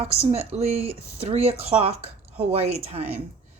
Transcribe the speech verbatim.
Approximately three o'clock Hawaii time.